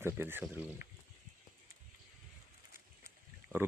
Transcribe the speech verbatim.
За пятьдесят гривен.